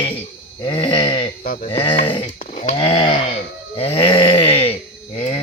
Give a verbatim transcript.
Hey, hey, hey, hey, hey.